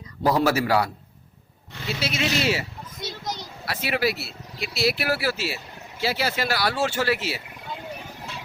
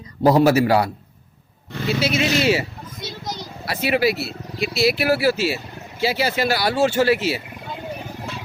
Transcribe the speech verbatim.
मोहम्मद इमरान। कितने की थी ये? अस्सी रुपए की। अस्सी रुपए की कितनी? एक किलो की होती है? क्या क्या इसके अंदर? आलू और छोले की है?